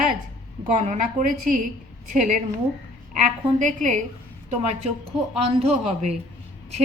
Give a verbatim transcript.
আজ গণনা করেছি ছেলের মুখ, এখন দেখলে তোমার চক্ষু অন্ধ হবে।